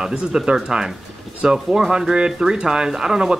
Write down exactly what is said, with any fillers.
This is the third time. So four hundred, three times. I don't know what